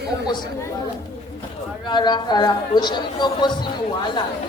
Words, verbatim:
ó kó sínú wàhálà rárá rárá kò ṣe wípé ó kó sínú wàhálà